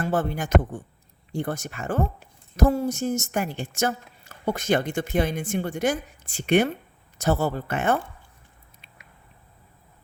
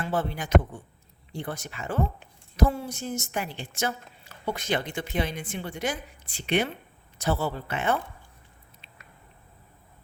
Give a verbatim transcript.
방법이나 도구, 이것이 바로 통신수단이겠죠? 혹시 여기도 비어있는 친구들은 지금 적어볼까요?